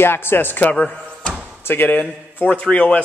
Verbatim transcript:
access cover to get in. four three O S